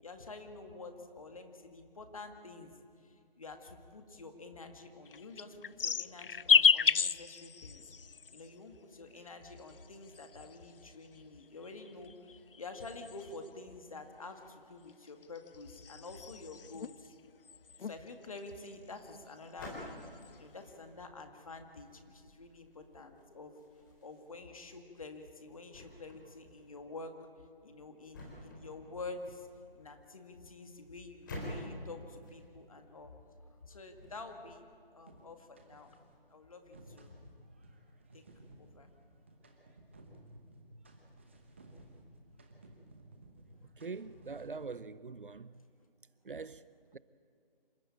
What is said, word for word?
you actually know what, or let me say, the important things you are to put your energy on. You don't just put your energy on unnecessary things. You know, you won't put your energy on things that are really draining you. You already know. You actually go for things that have to do with your purpose and also your goals. So I feel clarity, that is another thing, you know, that is another advantage which is really important of of when you show clarity, when you show clarity in your work, you know, in, in your words, in activities, the way you, the way you talk to people and all. So that will be um, all for now. I would love you to take over. Okay, that, that was a good one. Let's